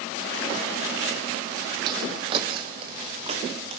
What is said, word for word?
(no speech)